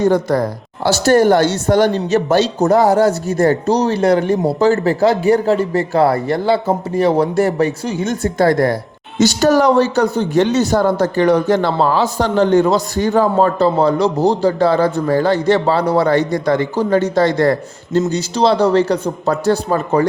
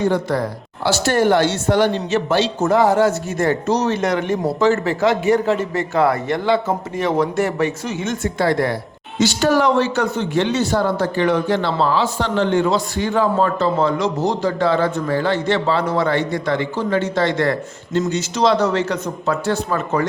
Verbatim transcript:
ಇರುತ್ತೆ. ಅಷ್ಟೇ ಇಲ್ಲ, ಈ ಸಲ ನಿಮಗೆ ಬೈಕ್ ಕೂಡ ಹರಾಜ್ಗಿದೆ. ಟೂ ವೀಲರ್ ಅಲ್ಲಿ ಮೊಪೈಡ್ ಬೇಕಾ, ಗೇರ್ ಗಾಡಿ ಬೇಕಾ, ಎಲ್ಲ ಕಂಪನಿಯ ಒಂದೇ ಬೈಕ್ಸು ಇಲ್ಲಿ ಸಿಗ್ತಾ ಇದೆ. ಇಷ್ಟೆಲ್ಲ ವೆಹಿಕಲ್ಸ್ ಎಲ್ಲಿ ಸರ್ ಅಂತ ಕೇಳೋರಿಗೆ ನಮ್ಮ ಹಾಸನ್ನಲ್ಲಿರುವ ಶ್ರೀರಾಮ್ ಆಟೋ ಮಾಲ್ ಬಹುದೊಡ್ಡ ಹರಾಜು ಮೇಳ ಇದೇ ಭಾನುವಾರ ಐದನೇ ತಾರೀಕು ನಡೀತಾ ಇದೆ. ನಿಮ್ಗೆ ಇಷ್ಟವಾದ ವೆಹಿಕಲ್ಸ್ ಪರ್ಚೇಸ್ ಮಾಡ್ಕೊಳ್ಳಿ.